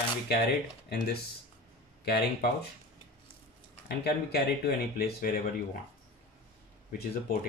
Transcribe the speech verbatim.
can be carried in this carrying pouch and can be carried to any place wherever you want, which is a portable